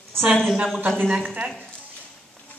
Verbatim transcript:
Szeretném bemutatni nektek